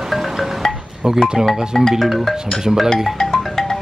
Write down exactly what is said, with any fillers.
Oke, terima kasih Mbi Lulu. Sampai jumpa lagi.